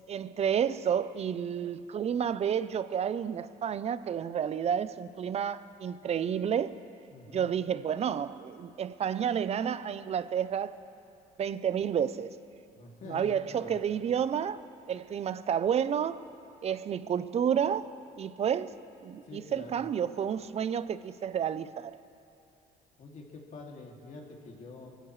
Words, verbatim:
entre eso y el clima bello que hay en España, que en realidad es un clima increíble, yo dije, bueno, España le gana a Inglaterra veinte mil veces. No había choque de idioma, el clima está bueno, es mi cultura, y pues hice el cambio. Fue un sueño que quise realizar. Oye, qué padre. Fíjate que yo